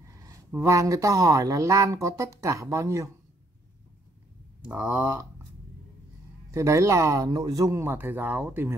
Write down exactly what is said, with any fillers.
Và người ta hỏi là Lan có tất cả bao nhiêu. Đó. Thế đấy là nội dung mà thầy giáo tìm hiểu.